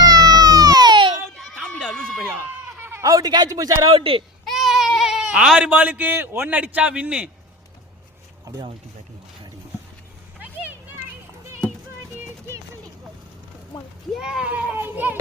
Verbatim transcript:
காமிடா லூசு பையா. Out catch புஷார் out. ஆறு பாலுக்கு ஒன்னு அடிச்சா வின்னு. அப்படியே அவுட் பேட்டிங் அடி. மகி இங்க இங்க இங்க